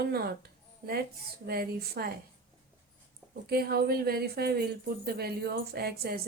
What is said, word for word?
or not. Let's verify. Okay, how we'll verify? We'll put the value of x as